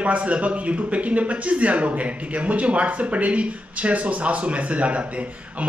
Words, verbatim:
पास लगभग यूट्यूब पे कितने पच्चीस हजार लोग हैं, ठीक है। मुझे व्हाट्सएप पर डेली छह सौ सात सौ मैसेज आ जाते हैं। अब